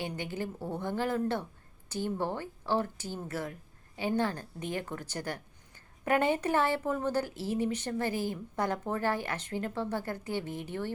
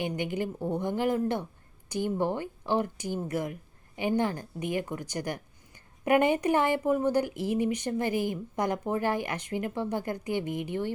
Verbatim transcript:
എന്തെങ്കിലും ഊഹങ്ങളുണ്ടോ? Team boy or team girl എന്നാണ് ദിയ കുറിച്ചത്. പ്രണയത്തിലായപ്പോൾ മുതൽ ഈ നിമിഷം വരെയും പലപ്പോഴായി അശ്വിനൊപ്പം പകർത്തിയ വീഡിയോയും